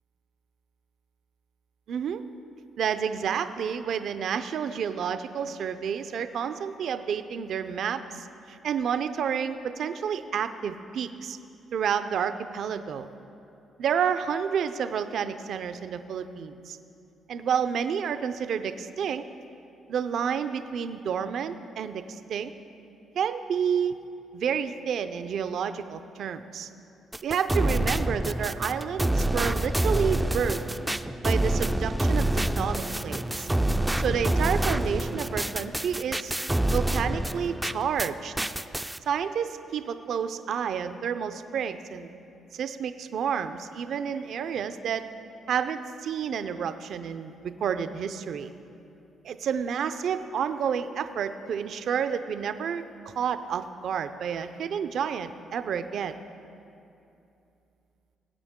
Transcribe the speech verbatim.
Mm-hmm. That's exactly why the National Geological Surveys are constantly updating their maps and monitoring potentially active peaks throughout the archipelago. There are hundreds of volcanic centers in the Philippines, and while many are considered extinct, the line between dormant and extinct can be very thin in geological terms. We have to remember that our islands were literally birthed by the subduction of tectonic plates. So the entire foundation of our country is volcanically charged. Scientists keep a close eye on thermal springs and seismic swarms, even in areas that haven't seen an eruption in recorded history. It's a massive ongoing effort to ensure that we never caught off guard by a hidden giant ever again.